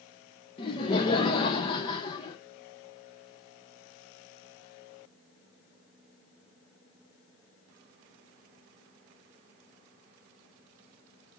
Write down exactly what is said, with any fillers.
(no speech)